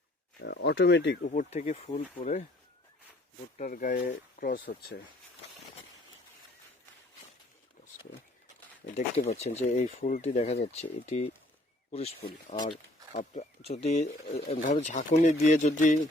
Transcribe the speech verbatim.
Automatic উপর থেকে ফুল পরে ভুট্টার গায়ে ক্রস হচ্ছে। দেখতে পাচ্ছেন যে এই ফুলটি দেখা যাচ্ছে, এটি পুরুষ ফুল। আর যদি এভাবে ঝাঁকুনি দিয়ে যদি